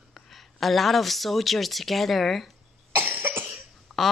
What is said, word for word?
a lot of soldiers together.